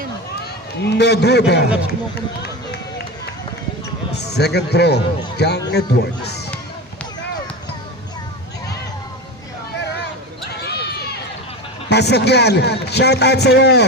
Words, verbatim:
No good. Second throw, Young Edwards. Pasok yan. Shout out sa'yo.